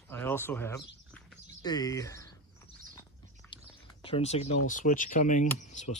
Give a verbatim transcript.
I also have a turn signal switch coming. It's supposed